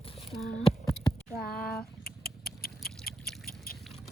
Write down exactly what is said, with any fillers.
Wow. Wow.